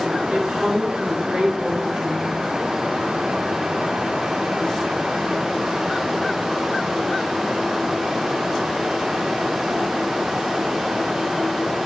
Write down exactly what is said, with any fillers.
It's going to be grateful.